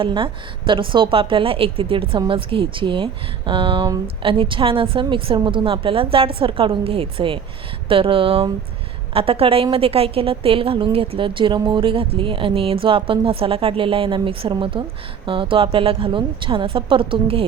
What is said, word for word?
ना तर सोप आपल्याला एक ते दीड चम्मच घ्यायची आहे आणि छान असं मिक्सरमधून आपल्याला जाडसर काढून घ्यायचं आहे। तर आता कढाईमध्ये काय केलं, तेल घालून घेतलं, जिरं मोहरी घातली आणि जो आपण मसाला काढलेला आहे ना मिक्सरमधून तो आपल्याला घालून छान असा परतून घ्यायचा।